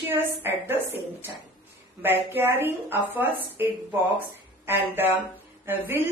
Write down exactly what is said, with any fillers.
cheers at the same time. By carrying a first aid box and the uh, will